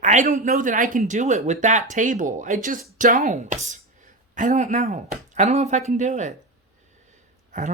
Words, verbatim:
I don't know that I can do it with that table. I just don't. I don't know. I don't know if I can do it.